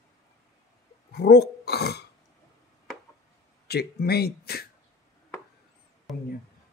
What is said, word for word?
rook, checkmate.